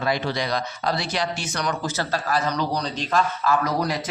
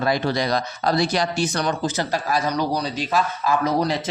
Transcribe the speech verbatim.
Right हो जाएगा। अब देखिए आज तीस नंबर क्वेश्चन तक आज हम लोगों ने देखा, आप लोगों ने अच्छे